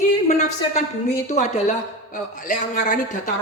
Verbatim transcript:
Menafsirkan bumi itu adalah uh, yang ngarani datar